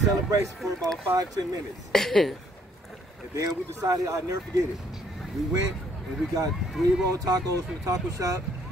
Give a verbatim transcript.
celebration for about five, ten minutes. And then we decided I'd never forget it. We went and we got three roll tacos from the taco shop.